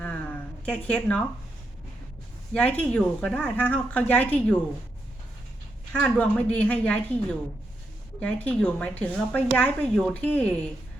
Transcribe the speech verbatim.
อ่าแก้เคล็ดเนาะย้ายที่อยู่ก็ได้ถ้าเขาเขาย้ายที่อยู่ถ้าดวงไม่ดีให้ย้ายที่อยู่ย้ายที่อยู่หมายถึงเราไปย้ายไปอยู่ที่